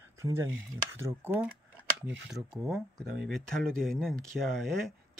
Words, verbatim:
굉장히 부드럽고 굉장히 부드럽고 그 다음에 메탈로 되어 있는 기아의